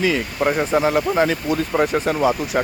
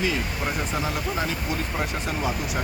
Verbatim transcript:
प्रशासनाला पण आणि पोलीस प्रशासन वाहतूक